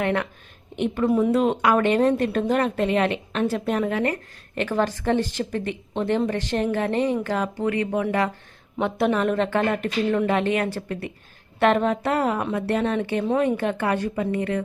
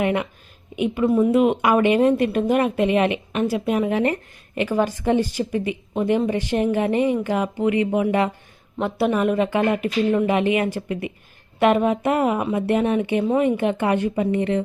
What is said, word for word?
ఆయన ఇప్పుడు ముందు ఆవిడ ఏమేమి తింటుందో నాకు తెలియాలి అని చెప్పి అనగానే ఇక వరుసగా లిస్ట్ చెప్పిద్ది. ఉదయం బ్రష్ చేయగానే ఇంకా పూరి బోండా మొత్తం నాలుగు రకాల టిఫిన్లు ఉండాలి అని చెప్పిద్ది. తర్వాత మధ్యాహ్నానికేమో ఇంకా కాజు పన్నీర్,